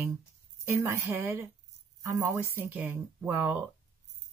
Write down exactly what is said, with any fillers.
In my head, I'm always thinking, well,